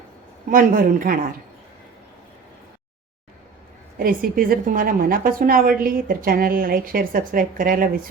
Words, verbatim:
मन भरून खाणार. रेसिपी जर तुम्हाला मनापासून आवडली तर चॅनलला लाईक शेअर सबस्क्राईब करायला विसरू